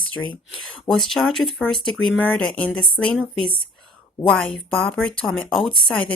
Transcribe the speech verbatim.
was charged with first-degree murder in the slaying of his wife Barbara Tomei outside the